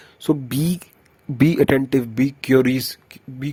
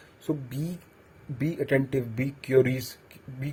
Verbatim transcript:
So be be attentive, be curious, be